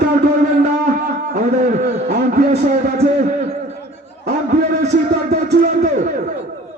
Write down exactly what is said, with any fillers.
করবেন না, আমাদের আম্পায়ার সাহেব আছে, আম্পায়ারের সিদ্ধান্ত চূড়ান্ত।